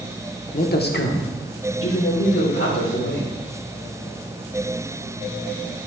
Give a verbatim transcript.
Let us go. Do you want me to paddle with me?